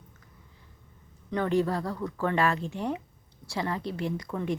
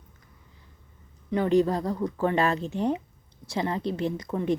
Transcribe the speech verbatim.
ನೋಡಿ ಇವಾಗ ಹುರ್ಕೊಂಡಾಗಿದೆ, ಚೆನ್ನಾಗಿ ಬೆಂದ್ಕೊಂಡಿದೆ.